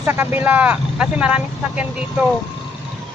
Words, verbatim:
sa kabila kasi maraming sasakyan dito.